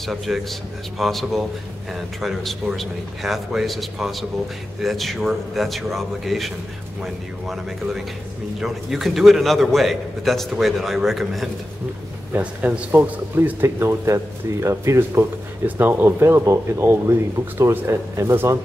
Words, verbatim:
subjects as possible and try to explore as many pathways as possible. That's your that's your obligation when you want to make a living. I mean, you don't you can do it another way, but that's the way that I recommend. Yes, and folks, please take note that the uh, Peter's book is now available in all leading bookstores at Amazon.